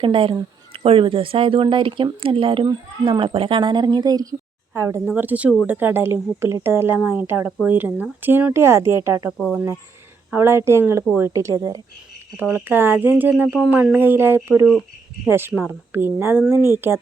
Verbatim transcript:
ഉണ്ടായിരുന്നു. ഒഴിവ് ദിവസം ആയതുകൊണ്ടായിരിക്കും എല്ലാവരും നമ്മളെപ്പോലെ കാണാനിറങ്ങിയതായിരിക്കും. അവിടെ നിന്ന് കുറച്ച് ചൂട് കടലും ഉപ്പിലിട്ടതെല്ലാം വാങ്ങിയിട്ട് അവിടെ പോയിരുന്നു. ചീനൂട്ടി ആദ്യമായിട്ടാട്ടോ പോകുന്നത്, അവളായിട്ട് ഞങ്ങൾ പോയിട്ടില്ല ഇതുവരെ. അപ്പോൾ അവൾക്ക് ആദ്യം ചെന്നപ്പോൾ മണ്ണ് കയ്യിലായപ്പോൾ ഒരു വിഷമമായിരുന്നു. പിന്നെ അതൊന്നും നീക്കാത്ത